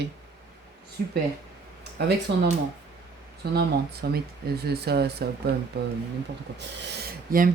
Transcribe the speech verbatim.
Super. Avec son amant. Son amant. Ça met... Ça... ça, ça pas, pas, n'importe quoi. Il y a un